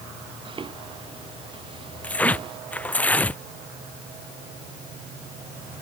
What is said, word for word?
(no speech)